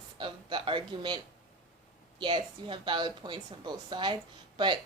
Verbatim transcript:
of the argument. Yes, you have valid points on both sides, but